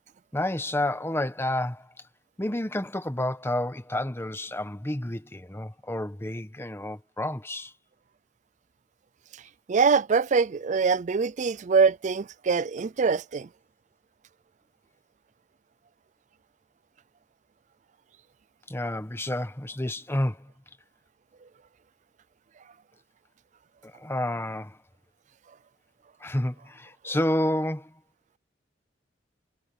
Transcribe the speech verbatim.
Nice. Uh, all right. Uh, maybe we can talk about how it handles ambiguity, you know, or vague, you know, prompts. Yeah, perfect. Uh, ambiguity is where things get interesting. Yeah, because uh, it's this. Uh, uh, so